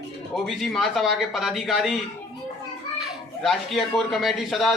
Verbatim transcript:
OBC महासभा के पदाधिकारी, राष्ट्रीय कोर कमेटी सदस्य